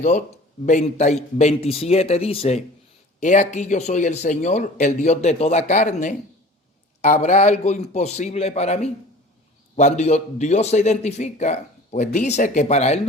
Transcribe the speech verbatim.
dos veintisiete dice: he aquí yo soy el Señor, el Dios de toda carne. ¿Habrá algo imposible para mí? Cuando Dios se identifica, pues dice que para él no